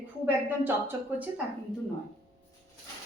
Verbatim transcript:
খুব একদম চকচক করছে তা কিন্তু নয়।